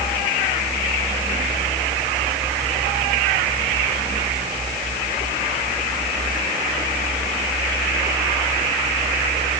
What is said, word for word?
(no speech)